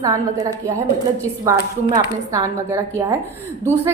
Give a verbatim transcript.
स्नान वगैरह किया है, मतलब जिस वाशरूम में आपने स्नान वगैरह किया है, दूसरे